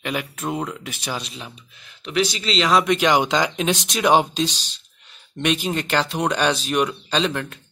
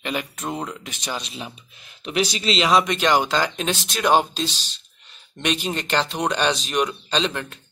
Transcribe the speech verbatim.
Electrode discharge lamp. तो basically यहाँ पे क्या होता है, instead of this making a cathode as your element,